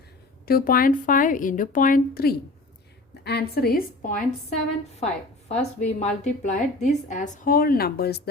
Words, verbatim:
two point five into zero point three. The answer is zero point seven five. First we multiplied this as whole numbers.